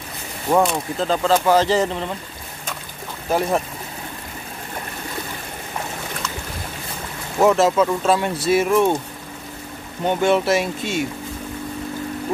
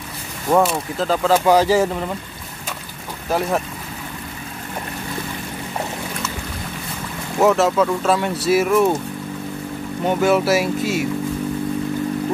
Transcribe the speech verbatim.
Wow, kita dapat apa aja ya teman-teman. Kita lihat. Wow, dapat Ultraman Zero, mobil tanki.